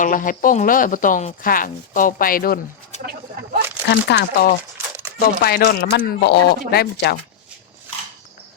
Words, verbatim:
เราให้ป้งเลยบ่ต้องข้างต่อไปโดนคันข้างต่อต่อไปโดนแล้วมันบ่ออกได้บ่เจ้า